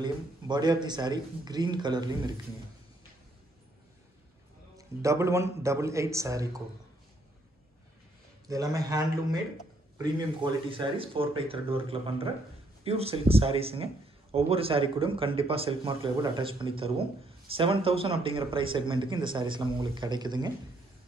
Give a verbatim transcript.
Body of the sorry green கலர்லையும் இருக்குங்க. Double one double eight sari code. இது எல்லாமே handloom mat premium quality saris, four by thread ஒர்க்கில் பண்ணுற pure silk சாரீஸுங்க. ஒவ்வொரு சாரீ கூடயும் கண்டிப்பாக செல்ஃப் மார்க் லேபிள் அட்டாச் பண்ணி தருவோம். செவன் தௌசண்ட் அப்படிங்கிற ப்ரைஸ் செக்மெண்ட்டுக்கு இந்த சாரீஸ் நம்ம உங்களுக்கு கிடைக்குதுங்க.